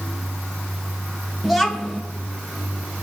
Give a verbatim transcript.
Yes.